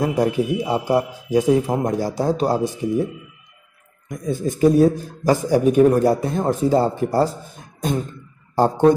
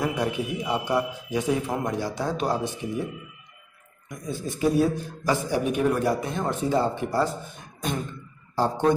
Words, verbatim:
करके ही आपका जैसे ही फॉर्म भर जाता है तो आप इसके लिए इस, इसके लिए बस एप्लीकेबल हो जाते हैं और सीधा आपके पास आपको